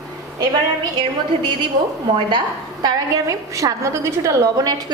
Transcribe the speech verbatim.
এবারে আমি এর মধ্যে দিয়ে দিব ময়দা। তার আগে আমি স্বাদ মতো কিছুটা লবণ অ্যাড